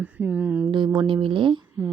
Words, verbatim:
দুই বোনে মিলে